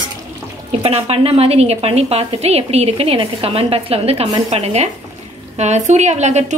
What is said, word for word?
இப்போ நான் பண்ண மாதிரி நீங்கள் பண்ணி பார்த்துட்டு எப்படி இருக்குன்னு எனக்கு கமெண்ட் பாக்ஸில் வந்து கமெண்ட் பண்ணுங்கள். Surya vlogger two